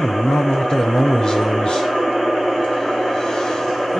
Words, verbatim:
I don't know what that noise is.